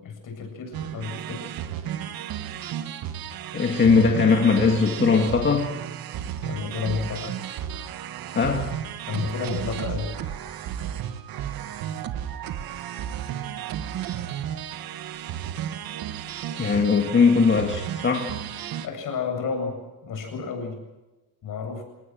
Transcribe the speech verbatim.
افتكر كده حاول افتكر. الفيلم ده كان أحمد عز وبطولة مطلقة. بطولة مطلقة. ها؟ كان بطولة مطلقة. يعني هو الفيلم كله أكشن صح؟ أكشن على دراما، مشهور أوي، معروف.